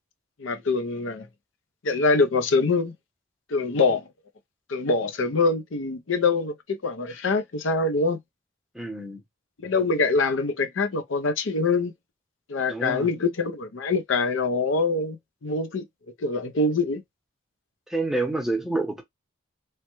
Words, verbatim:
mà Tường à, nhận ra được nó sớm hơn, Tường bỏ Tường bỏ sớm hơn thì biết đâu kết quả nó lại khác thì sao, đúng không? Ừ. Biết đâu mình lại làm được một cái khác nó có giá trị hơn là Đúng cái rồi. mình cứ theo đuổi mãi một cái nó vô vị, cái kiểu là vô vị ấy. Thế nếu mà dưới góc độ của